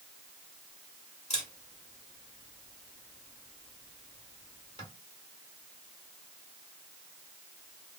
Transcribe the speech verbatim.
(no speech)